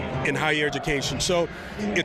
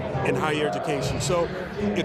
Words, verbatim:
in higher education. So